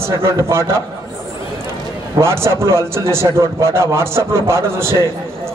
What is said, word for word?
చేసినటువంటి పాట వాట్సాప్ లో అలచల్ చేసినటువంటి పాట వాట్సాప్ లో పాట చూసే